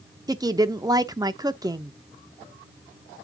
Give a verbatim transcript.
Dicky didn't like my cooking.